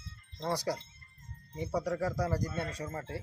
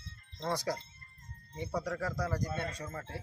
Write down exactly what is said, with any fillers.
नमस्कार, मी पत्रकार तानाजी ज्ञानेश्वर माटे.